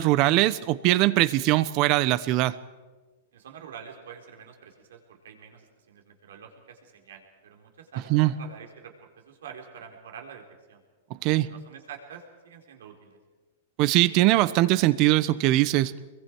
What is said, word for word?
rurales o pierden precisión fuera de la ciudad? En zonas rurales pueden ser menos precisas porque hay menos estaciones meteorológicas y señales, pero muchas apps Ujú, usan radares y reportes de usuarios para mejorar la detección. ok. Aunque no son exactas, siguen siendo útiles. Pues sí, tiene bastante sentido eso que dices.